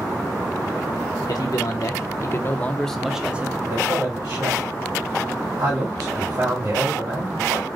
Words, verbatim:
Steady bit on deck. He could no longer so much as him. The pilot ship. Pilots and found the overland.